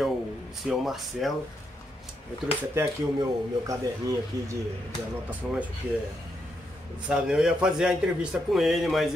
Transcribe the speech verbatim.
O senhor Marcelo, eu trouxe até aqui o meu, meu caderninho aqui de, de anotações, porque sabe, eu ia fazer a entrevista com ele, mas